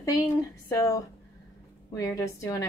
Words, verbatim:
thing, so we're just doing